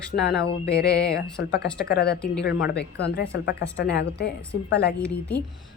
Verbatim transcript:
ತಕ್ಷಣ ನಾವು ಬೇರೆ ಸ್ವಲ್ಪ ಕಷ್ಟಕರದ ತಿಂಡಿಗಳು ಮಾಡಬೇಕು ಅಂದರೆ ಸ್ವಲ್ಪ ಕಷ್ಟನೇ ಆಗುತ್ತೆ. ಸಿಂಪಲ್ಲಾಗಿ ಈ ರೀತಿ